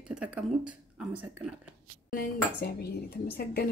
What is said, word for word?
ተጠቀሙት አመሰግናለሁ። እግዚአብሔር የተመሰገነ